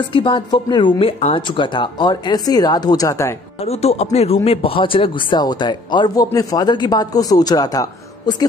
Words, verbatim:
उसके बाद वो अपने रूम में आ चुका था और ऐसे ही रात हो जाता है। हारू तो अपने रूम में बहुत ज्यादा गुस्सा होता है और वो अपने फादर की बात को सोच रहा था। उसके